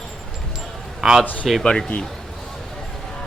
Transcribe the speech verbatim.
আজ সেই বাড়িটি